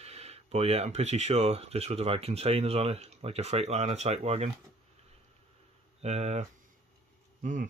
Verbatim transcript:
But yeah, I'm pretty sure this would have had containers on it, like a Freightliner type wagon. Uh, hmm.